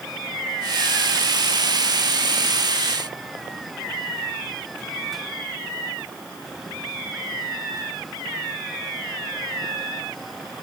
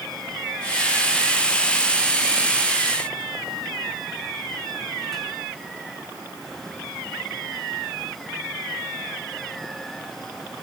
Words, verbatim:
(no speech)